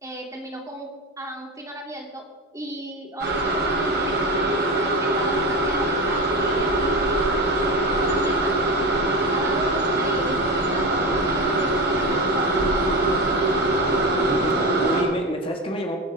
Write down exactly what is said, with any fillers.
eh, terminó con um, final abierto y obviamente la gente estaba bastante asustada y tenía miedo de la cena. Cada uno se iba por su lado. ¿Qué pasó? ¿Qué pasó? Y me, me- ¿sabes qué me llamó